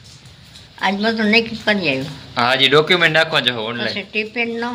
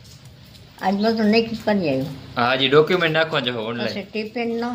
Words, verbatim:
આજ બધું નક્કી કરી આવ્યું. હા, હજી ડોક્યુમેન્ટ નાખવા જશો ઓનલાઈન. પછી ટિફિનનો